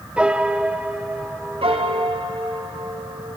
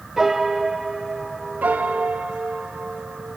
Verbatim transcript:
(no speech)